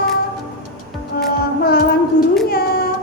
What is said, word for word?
melawan gurunya.